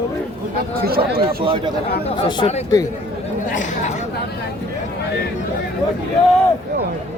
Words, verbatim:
ছেষট্টি